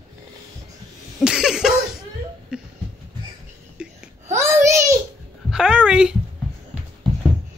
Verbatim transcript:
Hurry! Hurry!